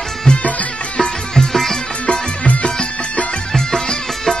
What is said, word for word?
(no speech)